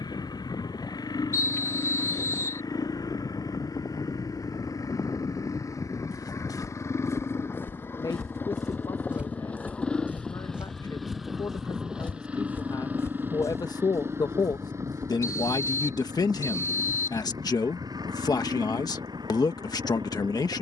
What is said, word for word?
They twisted buffalo manufactured before the present eldest people had or ever saw the horse. Then why do you defend him? Asked Joe, with flashing eyes, a look of strong determination.